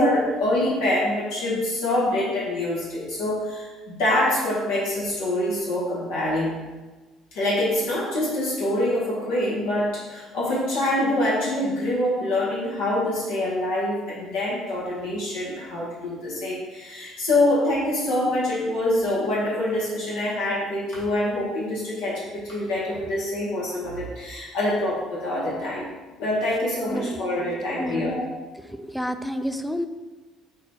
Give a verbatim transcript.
early penmanship served it and used it. So that's what makes a story so compelling. Like it's not just a story of a queen, but of a child who actually grew up learning how to stay alive and then taught a nation how to do the same. So thank you so much. It was a wonderful discussion I had with you. I'm hoping just to catch up with you later with the same or some other other topic or the other time. Well, thank you so much for your time here. Yeah, thank you so